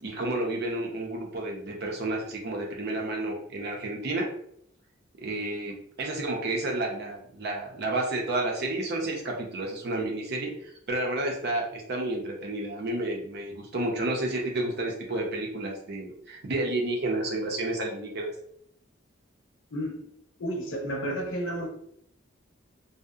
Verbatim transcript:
y cómo lo viven un, un grupo de, de personas así como de primera mano en Argentina. Eh, es así como que esa es la, la, la, la base de toda la serie. Son seis capítulos, es una miniserie, pero la verdad está, está muy entretenida. A mí me, me gustó mucho. No sé si a ti te gustan este tipo de películas de, de alienígenas o invasiones alienígenas. Mm, uy, me acuerdo que no...